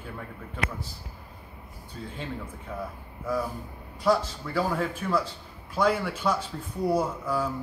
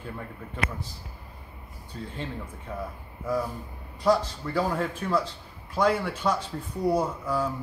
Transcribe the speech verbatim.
can make a big difference to your handling of the car. Um, clutch, we don't want to have too much play in the clutch before um,